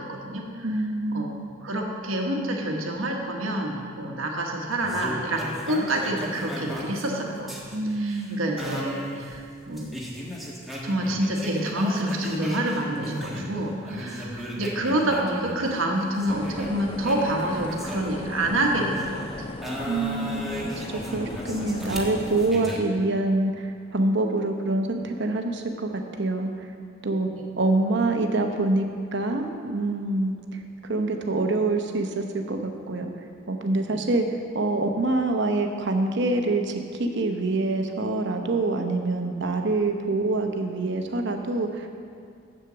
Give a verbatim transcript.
거든요. 어 그렇게 혼자 결정할 거면 뭐 "나가서 살아라."라는 꿈까지는 그렇게 얘기를 했었어요. 그러니까 인제 뭐 정말 진짜 되게 당황스러울 정도로 화를 많이 내셔 가지고 이제 그러다 보니까 그다음부터는 어떻게 보면 더 방어적으로 그런 얘기를 안 하게 되는 것 같아요. 조금 나를 보호하기 위한 방법으로 그런 선택을 하셨을 것 같아요. 또 엄마이다 보니까 음 그런 게 더 어려울 수 있었을 것 같고요. 어 근데 사실 어 엄마와의 관계를 지키기 위해서라도 아니면 나를 보호하기 위해서라도